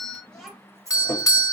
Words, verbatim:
(no speech)